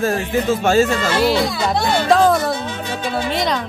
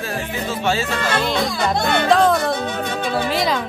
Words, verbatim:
De distintos países ahí. Todos los, los que nos miran.